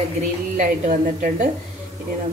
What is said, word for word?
ഗ്രില്ലായിട്ട് വന്നിട്ടുണ്ട്. ഇനി